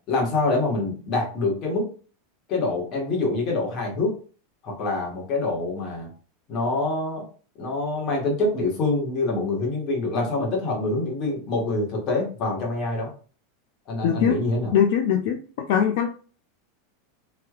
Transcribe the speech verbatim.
làm sao để mà mình đạt được cái mức, cái độ, em ví dụ như cái độ hài hước hoặc là một cái độ mà nó nó mang tính chất địa phương như là một người hướng dẫn viên được, làm sao mình tích hợp người hướng dẫn viên, một người thực tế vào trong a i đó? Anh anh, anh nghĩ như thế nào? Được chứ, được chứ, tất cả những cách